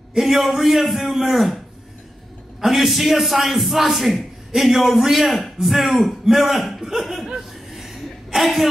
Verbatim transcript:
in your rear view mirror, and you see a sign flashing in your rear view mirror,